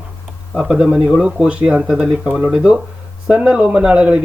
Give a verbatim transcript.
ಅಪಧಮನಿಗಳು ಕೋಶೀಯ ಹಂತದಲ್ಲಿ ಕವಲೊಡೆದು ಸಣ್ಣ ಲೋಮನಾಳಗಳಿಗೆ